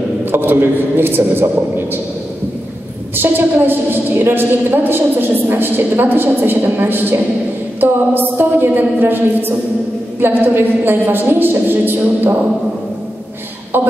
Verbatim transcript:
o których nie chcemy zapomnieć. Trzecioklasiści, rocznik dwa tysiące szesnaście dwa tysiące siedemnaście to sto jeden wrażliwców, dla których najważniejsze w życiu to